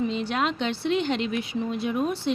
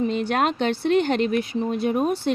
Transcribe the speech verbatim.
में जाकर श्री हरि विष्णु जरूर से